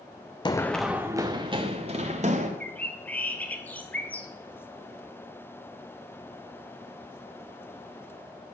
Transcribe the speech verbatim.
(no speech)